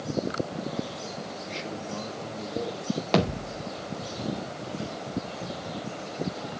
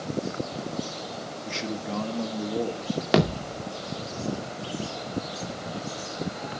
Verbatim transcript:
You should have gone on the walls.